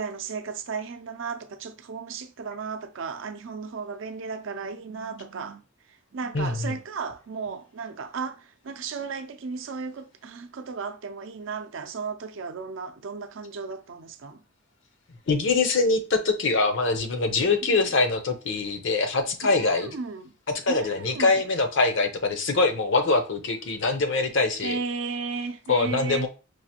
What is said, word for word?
の生活大変だなとか、ちょっとホームシックだなとか、あ、日本の方が便利だからいいなとか、なんかそれうん。かもうなんかあなんか将来的にそういうこと、あことがあってもいいなみたいな、その時はどんなどんな感情だったんですか？イギリスに行った時は、まだ自分がじゅうきゅうさいの時で、初う海外、ん初海外じゃない、2うん回目の海外とかですごいもうワクワクウキウキ何でもやりたいへし、えこう何でへえも